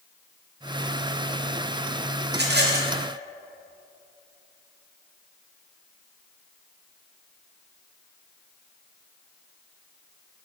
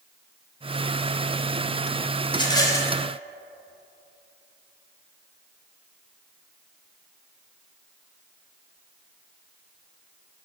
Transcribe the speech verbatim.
(no speech)